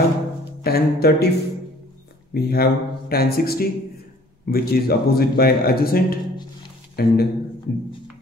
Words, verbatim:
tan thirty, we have tan sixty, which is opposite by adjacent, and